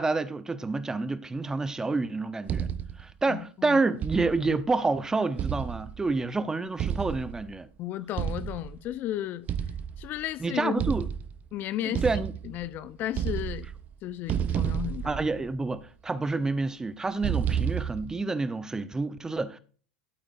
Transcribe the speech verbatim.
哒的，就就怎么讲呢？就平常的小雨那种感觉，但但是也也不好受，你知道吗？就也是浑身都湿透的那种感觉。我懂我懂，就是是不是类似于你架不住绵绵细雨那种，但是就是风又很大啊，也不不，它不是绵绵细雨，它是那种频率很低的那种水珠，就是